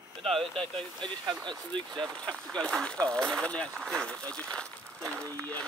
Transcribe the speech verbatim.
But no, they, they, they just have, as Luke said, have a tap that goes in the car, and then when they actually do it, they just do the... Um,